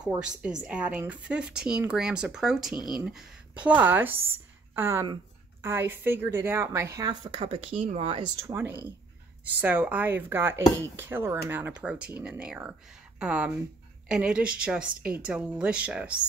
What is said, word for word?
course, is adding fifteen grams of protein, plus um, I figured it out, my half a cup of quinoa is twenty. So I've got a killer amount of protein in there. Um, and it is just a delicious